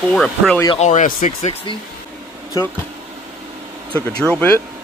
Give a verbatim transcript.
For Aprilia R S six sixty, took took a drill bit,